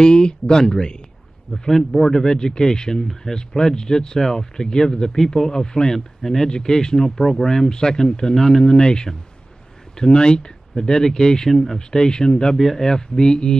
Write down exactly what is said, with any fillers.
B. Gundry. The Flint Board of Education has pledged itself to give the people of Flint an educational program second to none in the nation. Tonight, the dedication of station W F B E